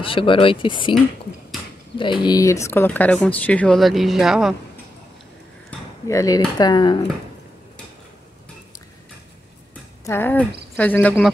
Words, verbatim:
Chegou às oito e cinco. Daí eles colocaram alguns tijolos ali já, ó. E ali ele tá... Tá fazendo alguma